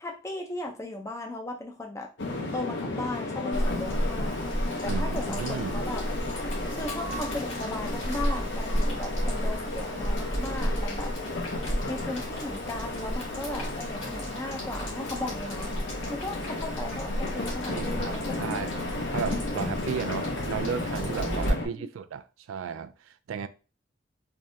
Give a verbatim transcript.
แฮปปีที่อยากจะอยู่บ้าน เพราะว่าเป็นคนแบบโตมากับบ้าน ชอบเล่นกับรถมาก แต่ถ้าเกิดบางคนเขาแบบ คือชอบความสะดวกสบายมาก ๆ การอยู่แบบคอนโดเสียงน้อยมาก ๆ แต่แบบมีพื้นที่เหมือนกัน แล้วมันก็แบบไปไหนมาไหนง่ายกว่า ถ้าเขาบอกอย่างงี้นะ คือก็เขาก็บอกว่าโอเคสถานที่เราใช่ไหม ใช่ ถ้าแบบเราแฮปปีอะเนาะ เราเลือกทางที่แบบเราแฮปปีที่สุดอะ ใช่ครับ แต่ไง